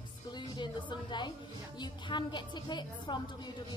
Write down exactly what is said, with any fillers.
excluding the Sunday. You can get tickets from w w